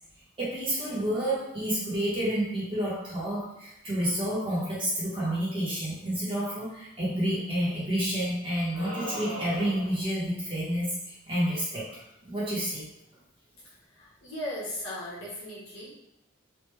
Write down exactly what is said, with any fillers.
A peaceful world is created when people are taught to resolve conflicts through communication instead of uh, agree, uh, aggression, and not to treat every individual with fairness and respect. What do you say? Yes, uh, definitely.